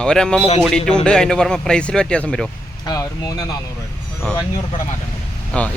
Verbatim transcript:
ഒരു M M കൂടിയിട്ടുണ്ട്. അതിന്റെ പുറമെ പ്രൈസിൽ വ്യത്യാസം വരുമോ? ഒരു മൂന്ന് നാനൂറ് അഞ്ഞൂറ് രൂപയുടെ മാറ്റം. ആ